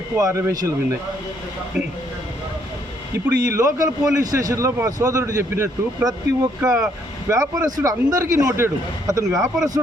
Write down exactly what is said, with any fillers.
ఎక్కువ అరవై కేసులు ఉన్నాయి. ఇప్పుడు ఈ లోకల్ పోలీస్ స్టేషన్లో మా సోదరుడు చెప్పినట్టు ప్రతి ఒక్క వ్యాపారస్తుడు అందరికీ నోటెడు. అతను వ్యాపారస్తుడు